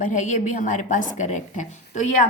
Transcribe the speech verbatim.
पर है, ये भी हमारे पास करेक्ट है। तो ये